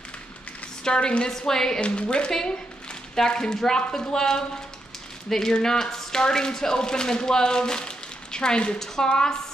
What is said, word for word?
starting this way and ripping, that can drop the glove, that you're not starting to open the glove, trying to toss